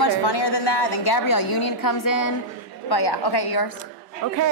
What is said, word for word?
Much funnier than that. And then Gabrielle Union comes in. But yeah, okay, yours. Okay.